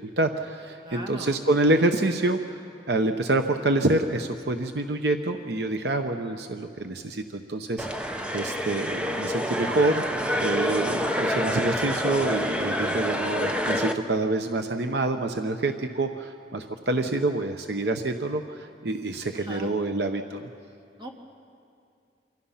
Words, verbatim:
Entonces, con el ejercicio, al empezar a fortalecer, eso fue disminuyendo y yo dije: "Ah, bueno, eso es lo que necesito". Entonces, este, me sentí mejor, eh, hice más ejercicio y dije: "Bueno, me siento cada vez más animado, más energético, más fortalecido, voy a seguir haciéndolo", y y se generó el hábito, ¿no?